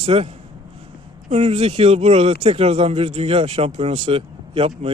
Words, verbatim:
Önümüzdeki yıl burada tekrardan bir dünya şampiyonası yapmayı